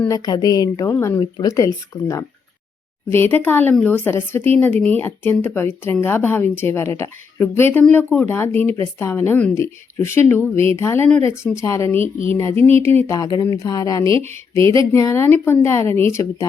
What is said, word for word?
ఉన్న కథ ఏంటో మనం ఇప్పుడు తెలుసుకుందాం. వేదకాలంలో సరస్వతీ నదిని అత్యంత పవిత్రంగా భావించేవారట. ఋగ్వేదంలో కూడా దీని ప్రస్తావన ఉంది. ఋషులు వేదాలను రచించారని, ఈ నది నీటిని తాగడం ద్వారానే వేద జ్ఞానాన్ని పొందారని చెబుతారు.